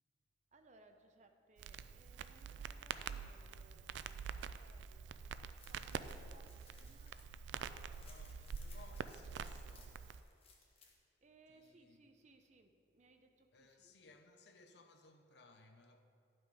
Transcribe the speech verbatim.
Allora, Giuseppe, eh, mi sembra bello questa, questa conversazione. È un nuovo che stai guardando? Eh, sì, sì, Ti... sì, sì, mi hai detto Eh, così, sì, è sì. una serie su Amazon Prime.